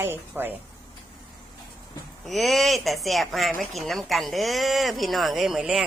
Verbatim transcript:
ไอ้ข่อยเอ้ยแต่แซ่บมาไม่กินน้ำกันเด้อพี่น้องเอ้ยมื้อแลง